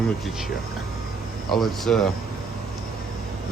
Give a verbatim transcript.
тече. Але це